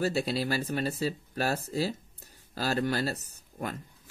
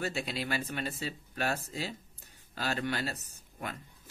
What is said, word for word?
দেখেন a minus minus a plus a R minus one